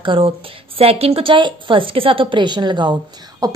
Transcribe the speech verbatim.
करो, सेकंड को चाहे फर्स्ट के साथ ऑपरेशन लगाओ।